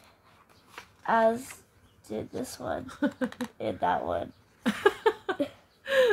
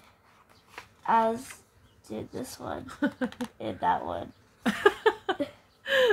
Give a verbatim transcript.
as did this one and that one.